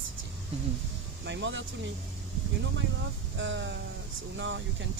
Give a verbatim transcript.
Mm-hmm. My mother told me, you know my love, uh, so now you can